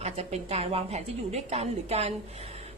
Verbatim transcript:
อาจจะเป็นการวางแผนจะอยู่ด้วยกันหรือการ